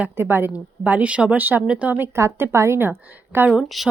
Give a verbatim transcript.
রাখতে পারেনি। বাড়ির সবার সামনে তো আমি কাঁদতে পারি না, কারণ